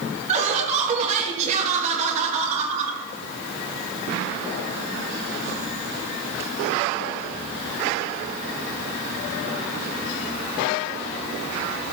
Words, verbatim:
(no speech)